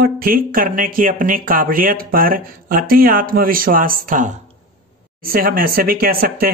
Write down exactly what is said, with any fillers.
ठीक करने की अपनी काबिलियत पर अति आत्मविश्वास था। इसे हम ऐसे भी कह सकते हैं